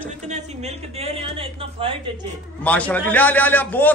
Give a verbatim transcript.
इतने सी मिल्क दे रहे हैं ना, इतना फाइट है माशाल्लाह जी। लिया लिया लिया बहुत